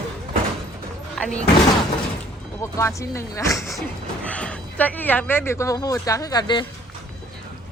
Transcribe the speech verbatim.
อันนี้ก็อุปกรณ์ชิ้นหนึ่งนะจะอีกอย่างเล่นเดี๋ยวก็มาพูดจ้าขึ้นกันดิ